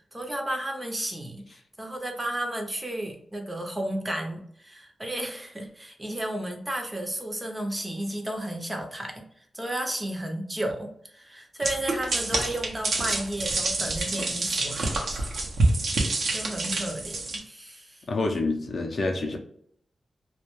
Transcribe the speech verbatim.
之后就要帮他们洗，之后再帮他们去那个烘干。而且以前我们大学宿舍那种洗衣机都很小台，之后要洗很久，所以现在他们都会用到半夜，然后等那件衣服好，就很可怜。那、啊、或许现在取消。